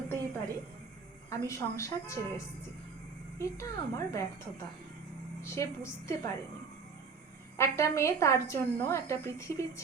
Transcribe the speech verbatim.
হতেই পারি আমি সংসার ছেড়ে এসেছি, এটা আমার ব্যর্থতা। সে বুঝতে পারেনি একটা মেয়ে তার জন্য একটা পৃথিবী